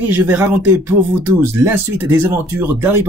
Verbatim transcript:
Et je vais raconter pour vous tous la suite des aventures d'Harry Potter.